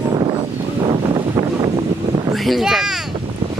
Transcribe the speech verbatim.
Ini kan